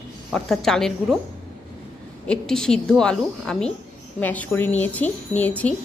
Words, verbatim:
অর্থাৎ চালের গুঁড়ো, একটি সিদ্ধ আলু আমি ম্যাশ করে নিয়েছি নিয়েছি